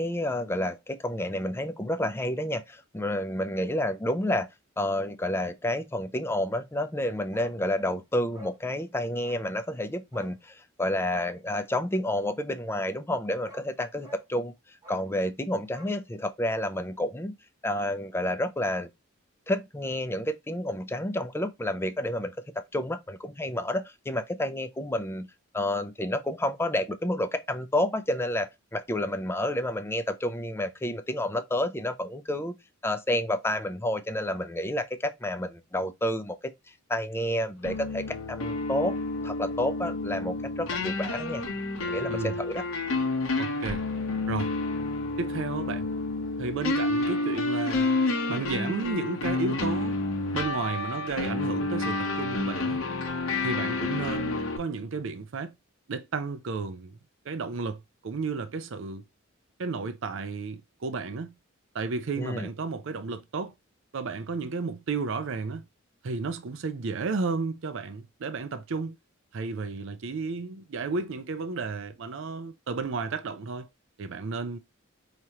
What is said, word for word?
Cái, ơ, gọi là, cái công nghệ này mình thấy nó cũng rất là hay đó nha. Mà mình nghĩ là đúng là, ờ, gọi là, cái phần tiếng ồn á, nó nên mình nên, gọi là, đầu tư một cái tai nghe mà nó có thể giúp mình, gọi là, à, chống tiếng ồn ở phía bên ngoài, đúng hông? Để mình có thể tăng cái sự tập trung. Còn về tiếng ồn trắng á, thì thật ra là mình cũng, ờ, gọi là, rất là thích nghe những cái tiếng ồn trắng trong cái lúc mà làm việc á, để mà mình có thể tập trung á, mình cũng hay mở đó. Nhưng mà cái tai nghe của mình, ờ, thì nó cũng hông có đạt được cái mức độ cách âm tốt á, cho nên là mặc dù là mình mở để mà mình nghe tập trung, nhưng mà khi mà tiếng ồn nó tới thì nó vẫn cứ, ờ, xen vào tai mình thôi. Cho nên là mình nghĩ là cái cách mà mình đầu tư một cái tai nghe để có thể cách âm tốt, thật là tốt á, là một cách rất là hiệu quả đó nha. Mình nghĩ là mình sẽ thử đó. Ô kê. Rồi, tiếp theo á bạn, thì bên cạnh cái chuyện là bạn giảm những cái yếu tố bên ngoài mà nó gây ảnh hưởng tới sự tập trung của bạn á, thì bạn cũng nên có những cái biện pháp để tăng cường cái động lực cũng như là cái sự cái nội tại của bạn á. Tại vì khi mà Ừm. bạn có một cái động lực tốt và bạn có những cái mục tiêu rõ ràng á, thì nó s cũng sẽ dễ hơn cho bạn để bạn tập trung, thay vì là chỉ giải quyết những cái vấn đề mà nó từ bên ngoài tác động thôi. Thì bạn nên